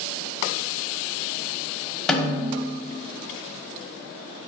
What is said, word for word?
(no speech)